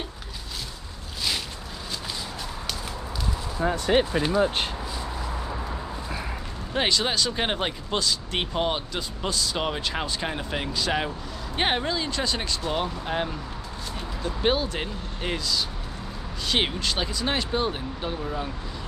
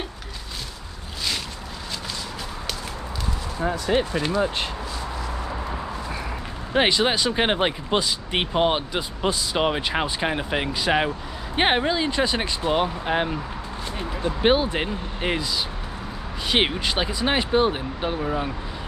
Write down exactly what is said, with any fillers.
That's it, pretty much. Right, so that's some kind of like bus depot, just bus storage house kind of thing. So yeah, really interesting to explore. Um, the building is huge. Like, it's a nice building, don't get me wrong.